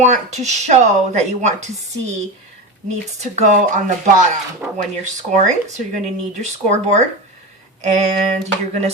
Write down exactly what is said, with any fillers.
want to show that you want to see needs to go on the bottom when you're scoring. So you're going to need your scoreboard, and you're going to